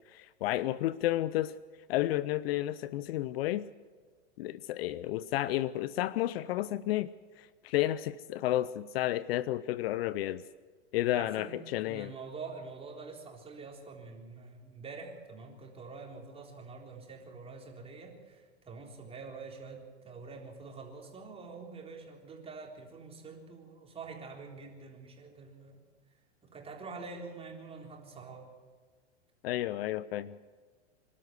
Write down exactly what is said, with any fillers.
ومفروض تنام وتصحى. قبل ما تنام تلاقي نفسك ماسك الموبايل، س- إيه، والساعة ايه، المفروض الساعة اتناشر خلاص هتنام، تلاقي نفسك س- خلاص الساعة بقت تلاتة والفجر قرب يهز. ايه ده، انا اصلا ملحقتش انا انام. الموضوع الموضوع ده لسه حاصل لي اصلا من امبارح. تمام، كنت ورايا المفروض اصحى النهارده، مسافر ورايا سفريه. تمام، الصبحيه ورايا شويه اوراق المفروض اخلصها، واهو يا باشا فضلت قاعد على التليفون وصرت وصاحي تعبان جدا ومش قادر. كانت هتروح عليا نوم يعني لولا ان حد صحاني. ايوه ايوه فاهم.